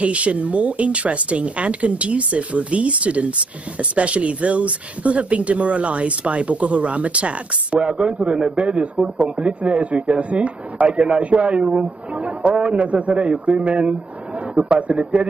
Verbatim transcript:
more interesting and conducive for these students, especially those who have been demoralized by Boko Haram attacks. We are going to renovate the school completely, as you can see. I can assure you all necessary equipment to facilitate